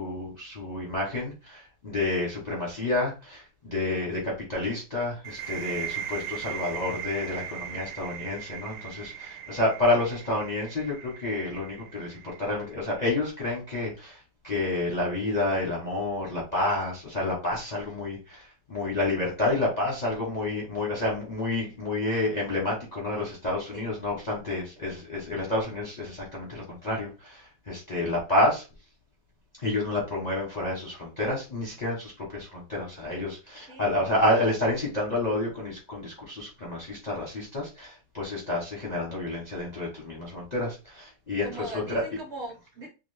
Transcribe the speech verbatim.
su, su imagen de supremacía, de, de capitalista, este, de supuesto salvador de, de la economía estadounidense, ¿no? Entonces, o sea, para los estadounidenses yo creo que lo único que les importa realmente, o sea, ellos creen que, que la vida, el amor, la paz, o sea, la paz es algo muy, muy, la libertad y la paz, algo muy, muy, o sea, muy, muy eh, emblemático, ¿no? De los Estados Unidos. No obstante, es, es, es- en Estados Unidos es exactamente lo contrario. Este, la paz, ellos no la promueven fuera de sus fronteras, ni siquiera en sus propias fronteras. O sea, ellos, al, o Sí, sea, al- al estar incitando al odio con, dis- con discursos supremacistas, racistas, pues estás eh, generando violencia dentro de tus mismas fronteras. Y dentro como de sus de- fronteras, dicen como